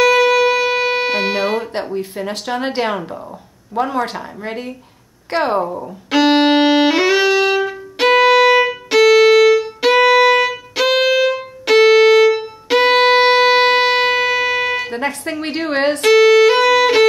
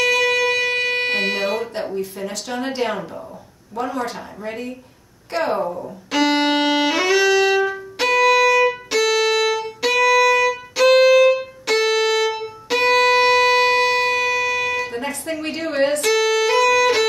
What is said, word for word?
And note that we finished on a down bow. One more time. Ready? Go. The next thing we do is